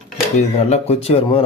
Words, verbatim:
இது நல்லா கொச்சி வரும்போது